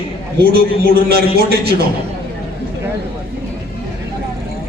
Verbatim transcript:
మూడు మూడున్నర కోట్లు ఇచ్చడం